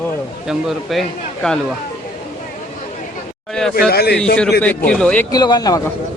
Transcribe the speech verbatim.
शंभर रुपये कालवा तीनशे रुपये किलो. एक किलो घाल ना माका.